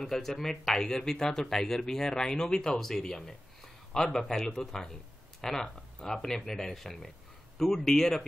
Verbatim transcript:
Culture में tiger भी था तो टाइगर भी है, राइनो भी था उस एरिया में, और बफेलो तो था ही, है ना, अपने अपने डायरेक्शन में। To dear